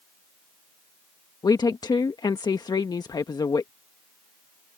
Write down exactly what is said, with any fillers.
We take two and see three newspapers a week.